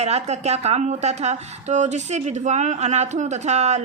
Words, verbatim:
रात का क्या काम होता था, तो जिससे विधवाओं, अनाथों तथा